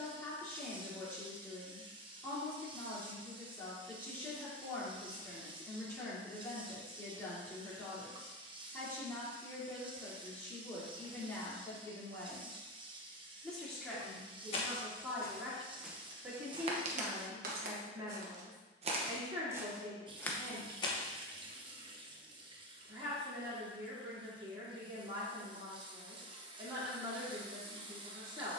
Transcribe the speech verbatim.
felt half ashamed of what she was doing, almost acknowledging to herself that she should have borne his sternness in return for the benefits he had done to her daughters. Had she not feared their reproaches, she would, even now, have given way. Mister Stretton did not reply directly, but continued smiling at Madeline, and turned to his companion. Perhaps in another year, bring her here and begin life in the monastery, and let her mother do this and people herself.